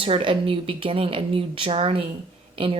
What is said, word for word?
entered a new beginning, a new journey in your